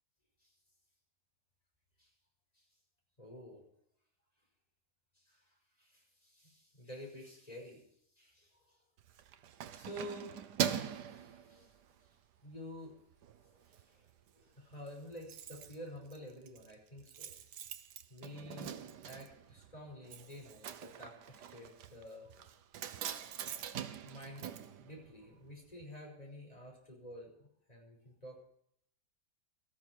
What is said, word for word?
Oh, very bit scary. So you, however, like the fear humble everyone. I think so. We act strongly in daylight, the darkness shapes the mind deeply. We still have many hours to go, and we can talk